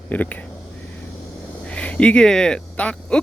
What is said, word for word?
이렇게. 이게 딱